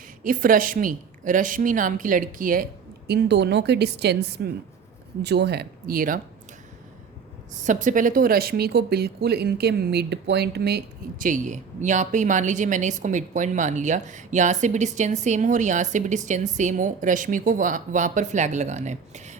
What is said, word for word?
If रश्मि, रश्मि नाम की लड़की है, इन दोनों के डिस्टेंस जो है ये रहा। सबसे पहले तो रश्मि को बिल्कुल इनके मिड पॉइंट में चाहिए। यहाँ पे मान लीजिए मैंने इसको मिड पॉइंट मान लिया, यहाँ से भी डिस्टेंस सेम हो और यहाँ से भी डिस्टेंस सेम हो, रश्मि को वहाँ वहाँ पर फ्लैग लगाना है।